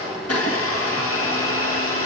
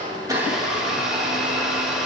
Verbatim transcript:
(no speech)